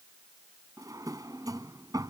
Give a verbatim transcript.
(no speech)